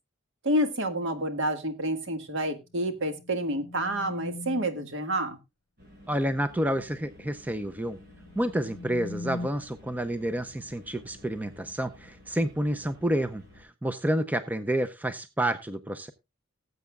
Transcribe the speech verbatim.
Tem assim alguma abordagem para incentivar a equipe a experimentar, mas sem medo de errar? Olha, é natural esse re- receio, viu? Muitas empresas avançam quando a liderança incentiva experimentação sem punição por erro, mostrando que aprender faz parte do processo.